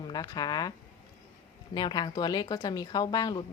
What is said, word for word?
นะคะแนวทางตัวเลขก็จะมีเข้าบ้างหลุด